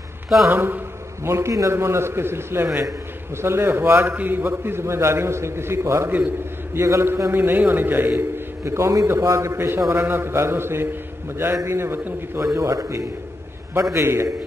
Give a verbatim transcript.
ताहम मुल्की नज़्म व नस्क़ के सिलसिले में मुसल्लह अफ़वाज की वक्ती जिम्मेदारियों से किसी को हरगिज़ ये गलतफहमी नहीं होनी चाहिए कि कौमी दफा के पेशा वराना तकाज़ों से मुजाहिदीन वतन की तवज्जो हटती है, बढ़ गई है।